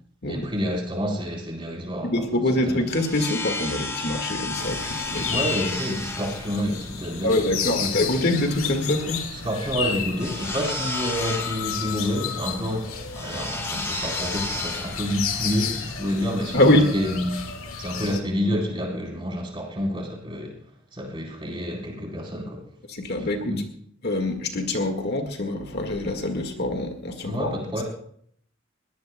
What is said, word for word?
Mais le prix des restaurants, c'est c'est dérisoire Ils par doivent rapport à ce proposer des trucs très spéciaux par contre dans les petits marchés comme ça, plus Ouais, spéciaux. je sais, Scorpion, les trucs de- Ah ouais, d'accord. Ah, T'as goûté que des trucs comme ça, toi? Scorpion, ouais, j'ai goûté. C'est pas si, euh, si, si mauvais. C'est un peu. Alors, c'est pas pour dire que c'est un peu musculé, je veux dire, parce que Ah oui. c'est un peu l'aspect visuel. C'est-à-dire que je mange un scorpion, quoi. Ça peut, ça peut effrayer quelques personnes, quoi. C'est clair. Bah écoute, euh, je te tiens au courant parce que moi, il va falloir que j'aille à la salle de sport, on, on se tient au Ouais, pas de courant. problème.